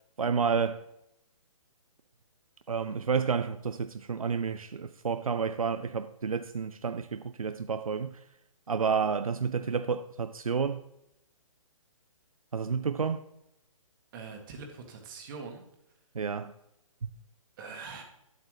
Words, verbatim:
einmal, ähm, ich weiß gar nicht, ob das jetzt schon im Anime vorkam, weil ich war, ich habe den letzten Stand nicht geguckt, die letzten paar Folgen. Aber das mit der Teleportation, hast du das mitbekommen? Äh, Teleportation? Ja. Äh,